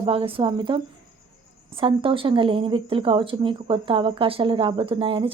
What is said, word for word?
భాగస్వామితో సంతోషంగా లేని వ్యక్తులు కావచ్చు, మీకు కొత్త అవకాశాలు రాబోతున్నాయని